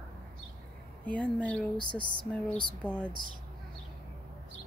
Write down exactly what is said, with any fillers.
Ayan, may roses, may rose buds.